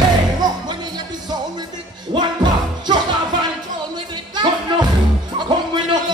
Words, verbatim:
Hey, rock money and the soul with it. One pop, chuck off and come with it. Come now, come with it.